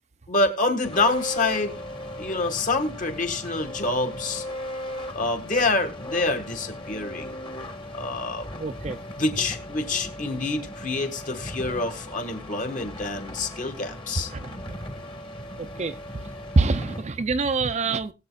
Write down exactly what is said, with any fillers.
But on the downside, you know, some traditional jobs, uh, they are they are disappearing, uh, Okay. which which indeed creates the fear of unemployment and skill gaps. Okay. Okay. You know. Uh,